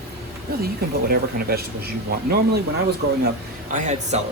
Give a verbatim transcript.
Really, you can put whatever kind of vegetables you want. Normally, when I was growing up, I had celery.